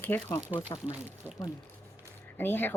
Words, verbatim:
เคสของโทรศัพท์ใหม่ทุกคนอันนี้ให้